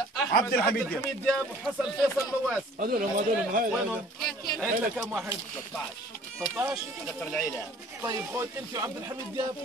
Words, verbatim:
عبد الحميد عبد الحميد دياب وحسن فيصل مواس. هذولهم هذولهم هاي وينهم؟ عندنا كم واحد؟ ستة عشر ستة عشر؟ كثر العيله. طيب خذ انت وعبد الحميد دياب